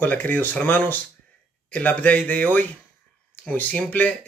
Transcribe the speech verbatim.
Hola queridos hermanos, el update de hoy, muy simple,